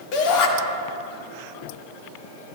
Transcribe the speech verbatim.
(no speech)